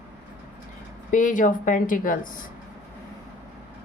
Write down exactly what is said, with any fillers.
Page of Pentacles,